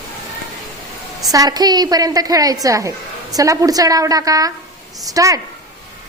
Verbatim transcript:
सारखे येईपर्यंत खेळायचं आहे. चला पुढचा डाव टाका. स्टार्ट.